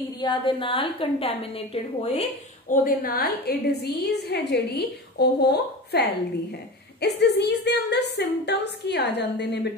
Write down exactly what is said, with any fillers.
Bacteria they नाल contaminated होए ओदे नाल ये डिजीज है जिहड़ी ओह फैलदी है। इस डिजीज दे अंदर सिम्पटम्स की आ जांदे ने